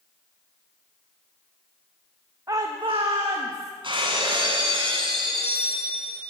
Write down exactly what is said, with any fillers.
Advance!